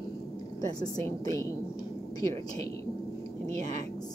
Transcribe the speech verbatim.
That's the same thing Peter came, and he asked,